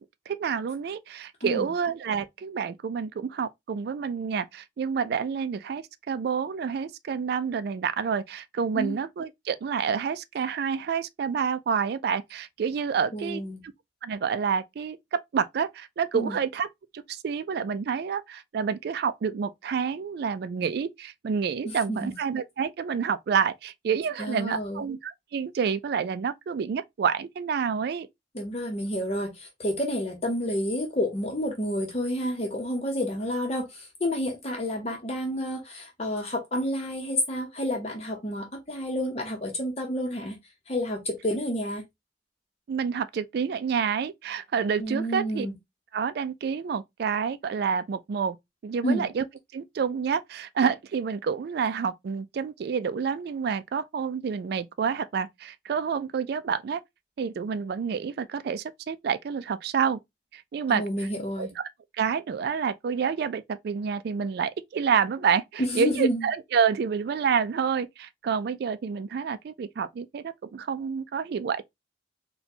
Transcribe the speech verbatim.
thế nào luôn ấy. Kiểu, Ừm. ơ, là các bạn của mình cũng học cùng với mình nha, nhưng mà đã lên được HSK bốn rồi HSK năm đồ này nọ rồi, còn mình Ừm. nó cứ chững lại ở HSK hai, HSK ba hoài á bạn. Kiểu như, ở cái Ừm. cái mà, gọi là, cái cấp bậc á, nó cũng Ừm. hơi thấp một chút xíu. Với lại mình thấy á, là mình cứ học được một tháng là mình nghỉ, mình nghỉ tầm khoảng hai ba tháng cái mình học lại, kiểu như là, nó không Ờ. có kiên trì, với lại là nó cứ bị ngắt quãng thế nào ấy. Đúng rồi, mình hiểu rồi. Thì cái này là tâm lý của mỗi một người thôi ha, thì cũng không có gì đáng lo đâu. Nhưng mà hiện tại là bạn đang, ơ, ờ, học online hay sao? Hay là bạn học, ờ, offline luôn, bạn học ở trung tâm luôn hả? Hay là học trực tuyến ở nhà? Mình học trực tuyến ở nhà ấy. Hồi đợt trước á thì Ừm. có đăng ký một cái, gọi là, một một như với Ừm. lại giáo viên tiếng Trung nhá. Ờ, thì mình cũng là học, ừm, chăm chỉ đầy đủ lắm, nhưng mà có hôm thì mình mệt quá hoặc là có hôm cô giáo bận á, thì tụi mình vẫn nghỉ và có thể sắp xếp lại cái lịch học sau. Nhưng mà Ồ, mình hiểu mỗi rồi. tội một cái nữa là cô giáo giao bài tập về nhà thì mình lại ít khi làm á bạn, kiểu như, tới giờ thì mình mới làm thôi. Còn bây giờ thì mình thấy là cái việc học như thế nó cũng không có hiệu quả.